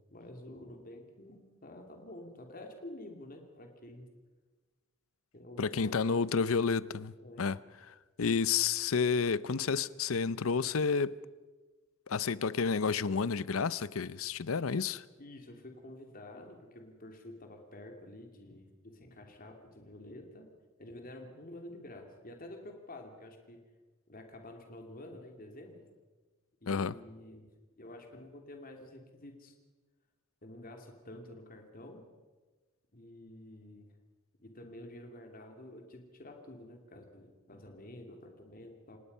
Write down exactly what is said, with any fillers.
Mas o Nubank tá, tá bom. Tá, é tipo um mimo, né? Pra quem, quem não Pra quem tá no tem. ultravioleta, né? É. É. E você, quando você você entrou, você aceitou aquele negócio de um ano de graça que eles te deram, é isso? Isso, eu fui convidado, porque o perfil estava perto ali de, de se encaixar para o Violeta. Eles me deram um ano de graça. E até tô preocupado, porque eu acho que vai acabar no final do ano, né, em dezembro. Aham. E eu acho que eu não vou ter mais os requisitos. Eu não gasto tanto no cartão e, e também o dinheiro guardado eu tive que tirar tudo, né, por causa do casamento, apartamento e tal.